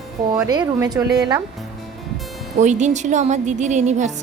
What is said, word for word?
পরে রুমে চলে এলাম। ওই দিন ছিল আমার দিদির অ্যানিভার্সারি।